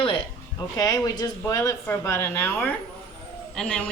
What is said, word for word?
it. Okay, we just boil it for about an hour, and then we